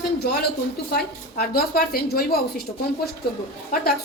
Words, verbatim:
জল ও তন্তু ক্ষয় আর দশ পার্সেন্ট জৈব অবশিষ্ট কম্পোস্টযোগ্য অর্থাৎ